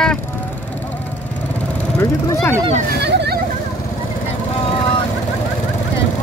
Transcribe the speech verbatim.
Nanti terusan ini.